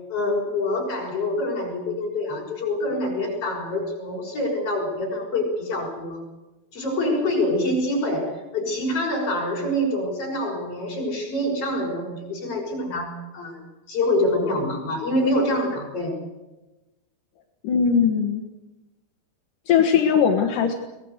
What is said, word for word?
呃，我感觉我个人感觉不一定对啊，就是我个人感觉反而从四月份到五月份会比较多，就是会会有一些机会。呃，其他的反而是那种三到五年甚至十年以上的人，我觉得现在基本上呃机会就很渺茫了，因为没有这样的岗位。嗯，就是因为我们还